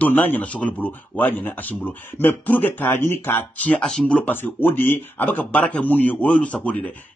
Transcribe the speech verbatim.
Donc n'a ɲana sogol bolo wa ɲana asimbolo mais pour que ka ɲini ka tiɲɛ asimbolo parce que o de a bɛ ka baara kɛ mun ye o y'olu sago de dɛ